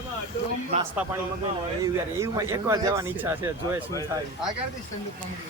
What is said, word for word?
નાસ્તા પાણી મંગાવ્યું એવું યાર એવું એકવાર જવાની ઈચ્છા છે, જોઈએ શું થાય.